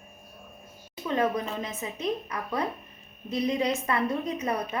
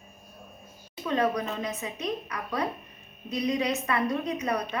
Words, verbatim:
पुलाव बनवण्यासाठी आपण दिल्ली राईस तांदूळ घेतला होता.